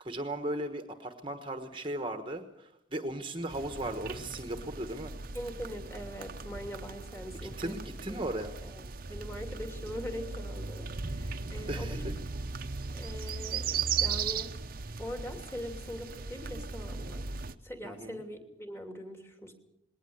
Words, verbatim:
Kocaman böyle bir apartman tarzı bir şey vardı. Ve onun üstünde havuz vardı. Orası Singapur'du değil mi? Evet, evet, evet. Marina Bay Sands. Gittin, gittin mi oraya? Evet. Benim arkadaşım öyle kaldı. Ee, o da çok, ee, yani orada Celebi Singapur diye bir restoran var. Yani Celebi bilmiyorum, duymuşsunuz